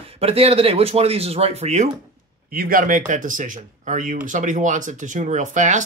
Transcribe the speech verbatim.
But at the end of the day, which one of these is right for you? You've got to make that decision. Are you somebody who wants it to tune real fast?